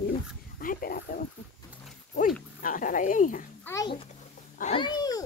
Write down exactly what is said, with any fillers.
Ay, espérate. Uy, agarra ahí, hija. Ay. Ay.